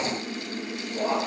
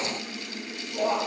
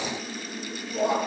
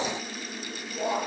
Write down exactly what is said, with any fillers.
Wow.